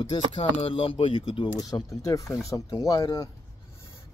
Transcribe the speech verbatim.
With this kind of lumber, you could do it with something different, something wider.